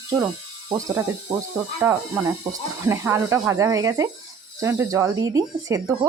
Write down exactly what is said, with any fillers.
চলুন পোস্তটাতে পোস্তটা মানে পোস্ত মানে আলুটা ভাজা হয়ে গেছে, চলুন একটু জল দিয়ে দিই, সেদ্ধ হোক।